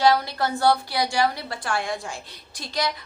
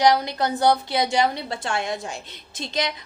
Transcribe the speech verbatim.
जाए, उन्हें कंजर्व किया जाए, उन्हें बचाया जाए, ठीक है।